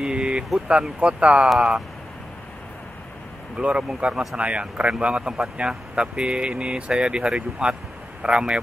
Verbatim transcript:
Di hutan kota Gelora Bung Karno Senayan. Keren banget tempatnya, tapi ini saya di hari Jumat, ramai